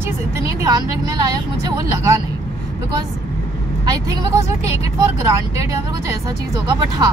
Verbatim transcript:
चीज़ इतनी ध्यान रखने लायक मुझे वो लगा नहीं, because I think because we take it for granted या फिर कुछ ऐसा चीज़ होगा। बट हाँ,